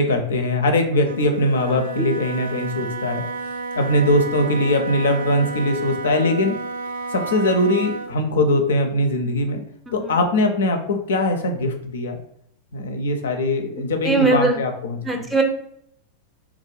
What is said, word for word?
करते हैं। हर एक व्यक्ति अपने माँ बाप के लिए कहीं ना कहीं सोचता है, अपने दोस्तों के लिए, अपने लव्ड वंस के लिए सोचता है, लेकिन सबसे ज़रूरी हम खुद होते हैं अपनी ज़िंदगी में। तो आपने अपने आप को क्या ऐसा गिफ्ट दिया, ये सारे जब जी, एक मैं मुकाम बत पे आप हाँ पहुँचे? जी, मैं